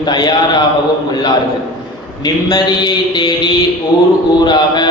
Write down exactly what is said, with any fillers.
தயாராகவும் உள்ளார்கள். நிம்மதியை தேடி ஊர் ஊராக